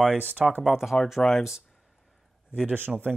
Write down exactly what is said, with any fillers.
talk about the hard drives, the additional things